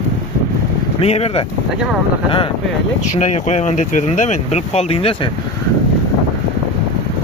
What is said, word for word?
Menga berdi. Aka, men bunaqa qo'yaylik. Shunday qo'yaman deb edim-da men, bilib qolding-da sen.